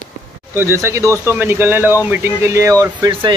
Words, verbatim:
तो जैसा कि दोस्तों मैं निकलने लगा हूँ मीटिंग के लिए और फिर से